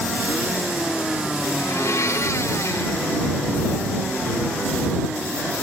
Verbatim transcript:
(no speech)